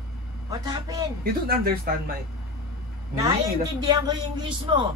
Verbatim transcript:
What happened? You don't understand my... Naiintindihan ko yung English mo.